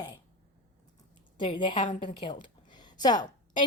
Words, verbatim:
They they haven't been killed. So